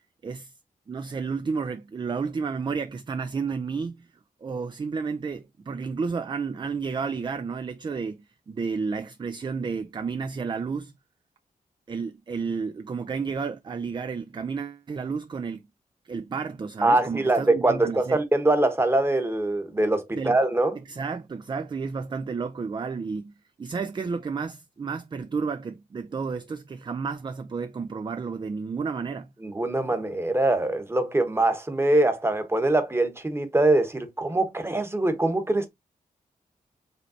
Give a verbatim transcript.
es, no sé, el último, rec- la última memoria que están haciendo en mí, o simplemente, porque incluso han, han llegado a ligar, ¿no? El hecho de, de la expresión de camina hacia la luz, el, el, como que han llegado a ligar el camina hacia la luz con el, el parto, ¿sabes? Ah, Como sí, que la estás de a cuando punto de está nacer. saliendo a la sala del, del Del- hospital, ¿no? exacto, exacto, y es bastante loco igual. Y, y ¿sabes qué es lo que más, más perturba que de todo esto? Es que jamás vas a poder comprobarlo de ninguna manera. Ninguna manera, es lo que más me, hasta me pone la piel chinita de decir, ¿cómo crees, güey? ¿Cómo crees?